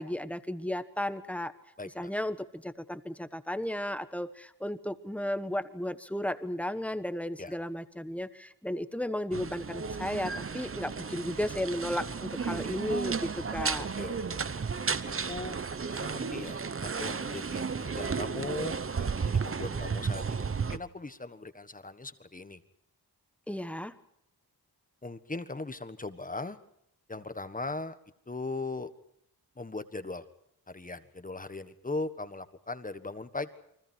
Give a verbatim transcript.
Lagi ada kegiatan, Kak. Baik Kak. Misalnya untuk pencatatan-pencatatannya, atau untuk membuat-buat surat undangan dan lain Ya. segala macamnya. Dan itu memang dibebankan ke saya, tapi nggak mungkin juga saya menolak untuk hal ini, gitu, Kak. Oke oke. Aku bisa ini ya, untuk menjadi pekerjaan kamu yang menyenangkan buat kamu saat ini, mungkin aku bisa memberikan sarannya seperti ini. Iya. Mungkin kamu bisa mencoba, yang pertama itu membuat jadwal harian. Jadwal harian itu kamu lakukan dari bangun pagi.